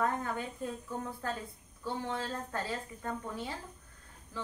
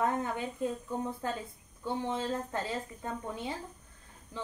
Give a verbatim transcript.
Van a ver que cómo, estar, cómo es las tareas que están poniendo.